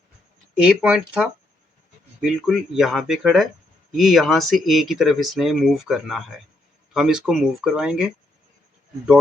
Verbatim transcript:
ए point था, बिल्कुल यहाँ पे खड़ा है, ये यहाँ से ए की तरफ इसने मूव करना है, तो हम इसको मूव करवाएंगे। डॉट